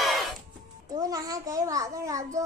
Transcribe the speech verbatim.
Tú nào hai cái bảo tôi làm rồi.